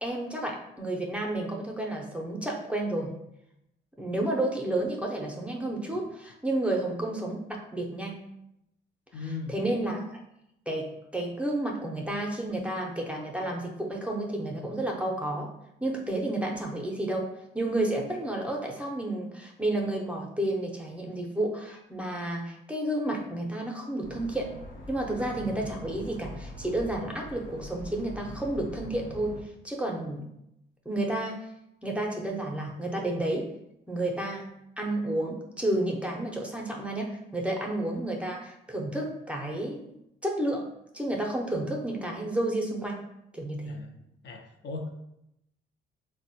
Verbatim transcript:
Em chắc là người Việt Nam mình có một thói quen là sống chậm quen rồi. Nếu mà đô thị lớn thì có thể là sống nhanh hơn một chút, nhưng người Hồng Kông sống đặc biệt nhanh. Thế Ừm. nên là cái cái gương mặt của người ta khi người ta kể cả người ta làm dịch vụ hay không ấy, thì người ta cũng rất là cau có. Nhưng thực tế thì người ta cũng chẳng để ý gì đâu. Nhiều người sẽ bất ngờ là "Ơ, tại sao mình mình là người bỏ tiền để trải nghiệm dịch vụ mà cái gương mặt của người ta nó không được thân thiện?" Nhưng mà thực ra thì người ta chẳng có ý gì cả, chỉ đơn giản là áp lực cuộc sống khiến người ta không được thân thiện thôi. Chứ còn người ta người ta chỉ đơn giản là người ta đến đấy, người ta ăn uống, trừ những cái mà chỗ sang trọng ra nhá, người ta ăn uống, người ta thưởng thức cái chất lượng, chứ người ta không thưởng thức những cái râu ria xung quanh, kiểu như thế. À, à, ủa